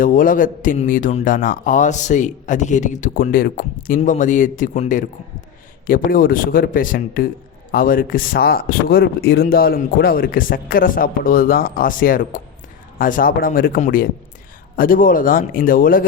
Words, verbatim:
உலகத்தின் மீது உண்டான ஆசை அதிகரித்து கொண்டே இருக்கும், இன்பம் அதிகரித்து கொண்டே இருக்கும். எப்படி ஒரு சுகர் பேஷண்ட்டு அவருக்கு சா சுகர் இருந்தாலும் கூட அவருக்கு சர்க்கரை சாப்பிடுவது தான் ஆசையாக இருக்கும், அது சாப்பிடாமல் இருக்க முடியாது. அதுபோல தான் இந்த உலக